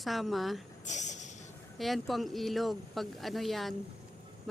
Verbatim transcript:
Sama. Ayan po ang ilog. Pag ano yan,